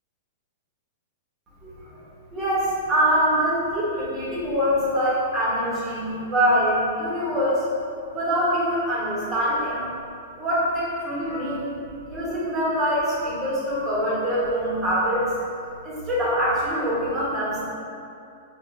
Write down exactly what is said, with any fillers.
Yes, and then keep repeating words like energy, vibe, universe without even understanding what they truly mean, using them like speakers to cover their own habits instead of actually working on themselves.